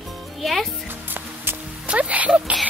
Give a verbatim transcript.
Yes. What the heck?